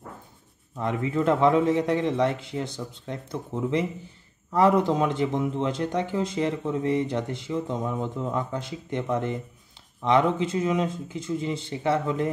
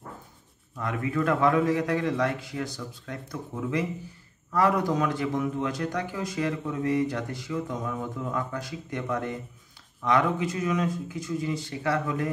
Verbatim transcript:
আর ভিডিওটা ভালো লেগে থাকলে লাইক শেয়ার সাবস্ক্রাইব তো করবেই, আরও তোমার যে বন্ধু আছে তাকেও শেয়ার করবে, যাতে সেও তোমার মতো আঁকা শিখতে পারে। আরও কিছু জনের কিছু জিনিস শেখার হলে